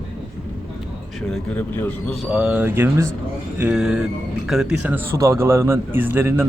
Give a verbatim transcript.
Şöyle görebiliyorsunuz. Gemimiz e, dikkat ettiyseniz su dalgalarının izlerinden